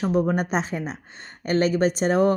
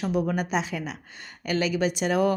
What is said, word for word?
সম্ভাবনা থাকে না। এর লাগি বাচ্চারাও